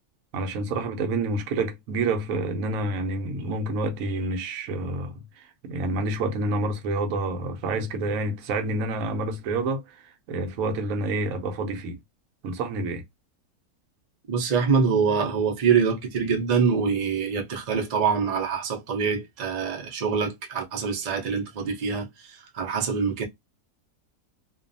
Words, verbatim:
علشان صراحة بتقابلني مشكلة كبيرة في إن أنا يعني ممكن وقتي مش يعني ما عنديش وقت إن أنا أمارس رياضة، فعايز كده يعني تساعدني إن أنا أمارس رياضة آه، في الوقت اللي أنا إيه أبقى فاضي فيه. تنصحني بإيه؟ بص يا احمد، هو هو في رياضات كتير جدا، وهي بتختلف طبعا على حسب طبيعه آه، شغلك، على حسب الساعات اللي انت فاضي فيها، على حسب المكان.